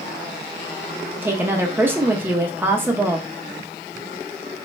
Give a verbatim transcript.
Take another person with you if possible.